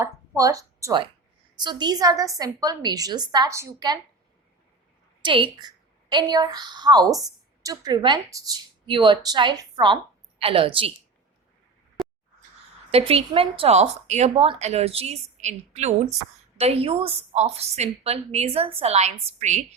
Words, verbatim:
per troy. So these are the simple measures that you can take in your house to prevent your child from allergy. The treatment of airborne allergies includes the use of simple nasal saline spray